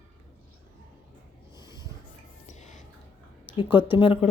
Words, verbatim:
ఈ కొత్తిమీర కూడా